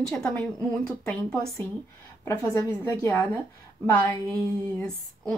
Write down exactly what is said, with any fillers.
Não tinha também muito tempo, assim, pra fazer a visita guiada, mas um,